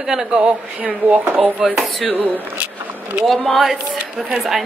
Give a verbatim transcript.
We're gonna go and walk over to Walmart because I